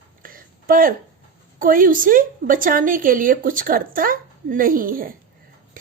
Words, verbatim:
पर कोई उसे बचाने के लिए कुछ करता नहीं है।